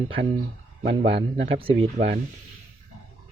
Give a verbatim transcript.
พันหวานหวานนะครับสวีทหวาน